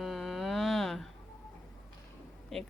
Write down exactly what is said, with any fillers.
อืม x